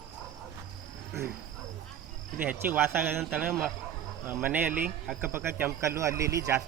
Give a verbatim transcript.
ಇದು ಹೆಚ್ಚಿಗೆ ವಾಸ ಆಗೋದಂತಂದರೆ ಮನೆಯಲ್ಲಿ ಅಕ್ಕಪಕ್ಕ ಕೆಂಪು ಕಲ್ಲು ಅಲ್ಲಿ ಇಲ್ಲಿ ಜಾಸ್ತಿ